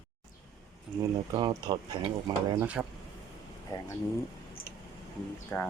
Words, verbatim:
อันนี้เราก็ถอดแผงออกมาแล้วนะครับแผงอันนี้มีการ